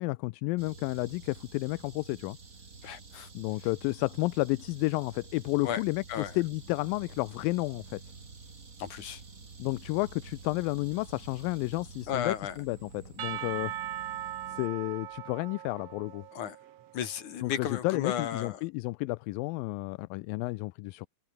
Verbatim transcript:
Il a continué même quand elle a dit qu'elle foutait les mecs en procès, tu vois? Donc euh, te ça te montre la bêtise des gens, en fait. Et pour le ouais, coup, les mecs ouais. postaient littéralement avec leur vrai nom, en fait. En plus. Donc tu vois que tu t'enlèves l'anonymat, ça change rien. Les gens, s'ils sont ouais, bêtes, ouais. ils sont bêtes, en fait. Donc euh, c'est tu peux rien y faire, là, pour le coup. Ouais. Mais, Donc, mais résultat, comme, les comme mecs, euh... ils, ont pris, ils ont pris de la prison. Euh... Alors, il y en a, ils ont pris du sur.